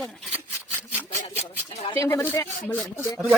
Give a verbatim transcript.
Saya